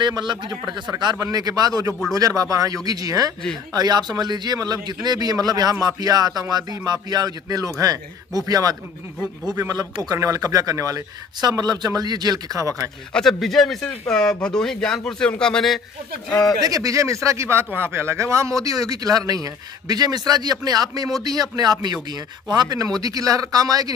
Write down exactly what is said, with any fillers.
मतलब कि जो सरकार बनने के बाद वो जो बुलडोजर बाबा हैं योगी जी हैं जी, आप समझ लीजिए मतलब जितने भी मतलब यहाँ माफिया आतंकवादी माफिया जितने लोग हैं भूपिया भू पे मतलब वो करने वाले कब्जा करने वाले सब मतलब समझ लीजिए जेल के खावा खाएं। अच्छा विजय मिश्रा भदोही ज्ञानपुर से उनका मैंने देखिए विजय मिश्रा की बात वहाँ पे अलग है, वहाँ मोदी योगी की लहर नहीं है। विजय मिश्रा जी अपने आप में मोदी हैं, अपने आप में योगी हैं, वहाँ पे न मोदी की लहर काम आएगी